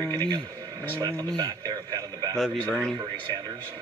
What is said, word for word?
Beginning up. Slap on the back there, a pat on the back. Love you, Bernie. Bernie Sanders.